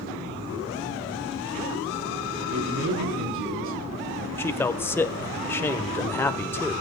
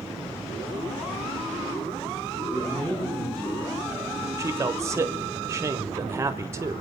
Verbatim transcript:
She felt sick, ashamed, and happy too.